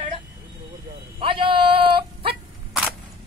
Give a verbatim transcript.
बाजो